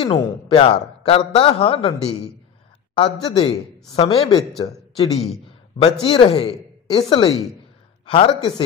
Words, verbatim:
ਨੂੰ ਪਿਆਰ ਕਰਦਾ ਹਾਂ ਡੰਡੀ। ਅੱਜ ਦੇ ਸਮੇਂ ਵਿੱਚ ਚਿੜੀ ਬਚੀ ਰਹੇ ਇਸ ਲਈ ਹਰ ਕਿਸੇ